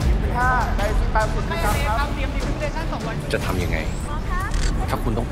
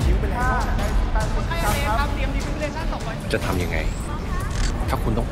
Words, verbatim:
คิวไปแล้วในสิบแปดสุดครับเตรียมดีฟิบริเลชั่นสองร้อยจะทำยังไงถ้าคุณต้อง